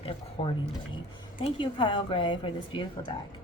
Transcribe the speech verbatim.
accordingly. Thank you, Kyle Gray, for this beautiful deck.